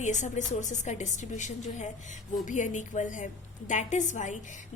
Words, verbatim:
ये सब रिसोर्सेज का डिस्ट्रीब्यूशन जो है वो भी अनइक्वल है। That is why